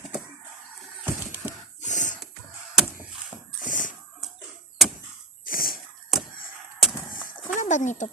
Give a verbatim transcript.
Ano ba nito?